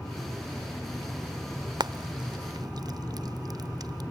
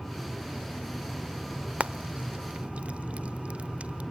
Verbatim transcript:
(no speech)